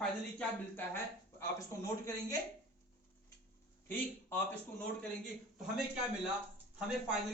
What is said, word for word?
finally क्या मिलता है, आप इसको नोट करेंगे, ठीक, आप इसको नोट करेंगे तो हमें क्या मिला, हमें फाइनली